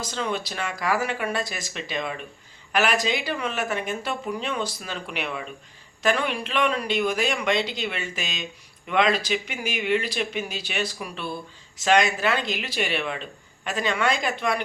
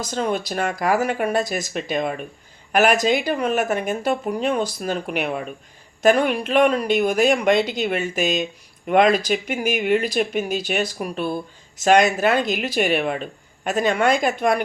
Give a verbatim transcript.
అవసరం వచ్చినా కాదనకుండా చేసి పెట్టేవాడు. అలా చేయటం వల్ల తనకెంతో పుణ్యం వస్తుందనుకునేవాడు. తను ఇంట్లో నుండి ఉదయం బయటికి వెళ్తే వాళ్ళు చెప్పింది వీళ్ళు చెప్పింది చేసుకుంటూ సాయంత్రానికి ఇల్లు చేరేవాడు. అతని అమాయకత్వాన్ని